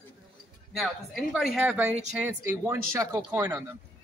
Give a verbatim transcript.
Now, does anybody have, by any chance, a one shekel coin on them?